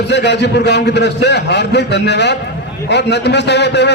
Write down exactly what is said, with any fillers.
गाजीपुर गांव की तरफ से हार्दिक धन्यवाद और नतमस्तक होते हुए